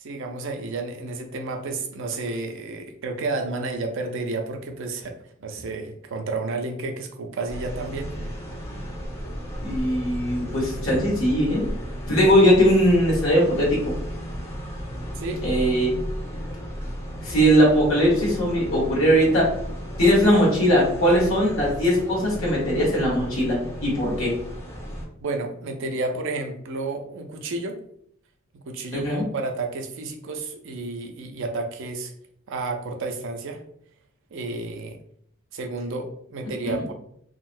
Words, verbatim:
Sí, digamos ahí ella en, en ese tema, pues no sé, eh, creo que Batman ahí ya perdería porque pues, no sé, contra un alien que, que escupa así ya también. Y pues chance sí, ¿eh? Te digo, yo tengo un escenario hipotético. Sí, Eh, si el apocalipsis zombie ocurriera ahorita, tienes una mochila, ¿cuáles son las diez cosas que meterías en la mochila y por qué? bueno, metería por ejemplo un cuchillo, un cuchillo como Ujú. para ataques físicos y, y- y ataques a corta distancia. Eh, segundo, metería po-